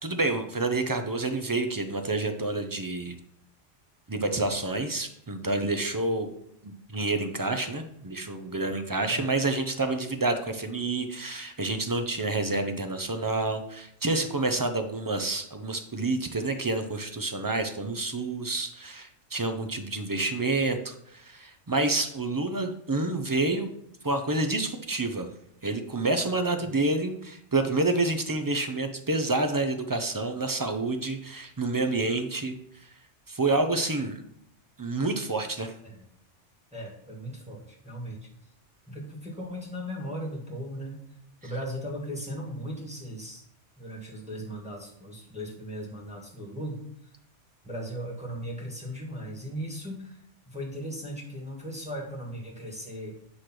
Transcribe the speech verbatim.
Tudo bem, o Fernando Henrique Cardoso ele veio aqui numa trajetória de privatizações, então ele deixou dinheiro em caixa, né? Deixou grana em caixa, mas a gente estava endividado com a F M I, a gente não tinha reserva internacional, tinha se começado algumas, algumas políticas, né, que eram constitucionais, como o SUS, tinha algum tipo de investimento, mas o Lula um veio com uma coisa disruptiva. Ele começa o mandato dele, pela primeira vez a gente tem investimentos pesados na área de educação, na saúde, no meio ambiente. Foi algo assim, muito forte, né? É, foi muito forte, realmente. Fico- Ficou muito na memória do povo, né? O Brasil estava crescendo muito esses, durante os dois mandatos, os dois primeiros mandatos do Lula. O Brasil, a economia cresceu demais. E nisso foi interessante que não foi só a economia crescer